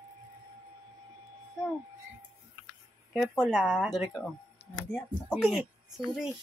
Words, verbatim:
So, careful ha. Dari ka, oh. Okay, sorry.